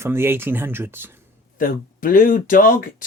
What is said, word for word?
from the eighteen hundreds. The blue dog